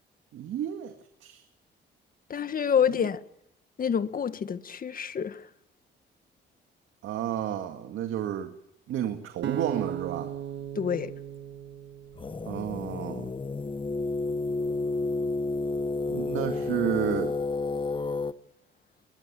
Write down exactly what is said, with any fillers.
液体。但是又有点那种固体的趋势。啊，那就是那种稠状的是吧？对，哦，那是